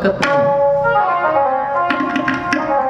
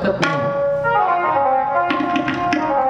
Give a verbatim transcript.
Capim.